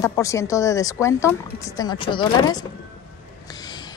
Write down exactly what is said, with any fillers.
por ciento de descuento. Este está en ocho dólares.